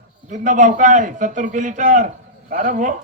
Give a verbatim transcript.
दूधना भाव काय? सत्तर रुपये लिटर. अरे भाऊ